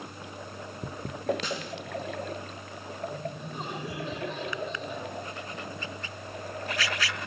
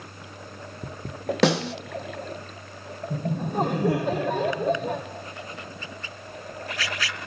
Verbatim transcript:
(no speech)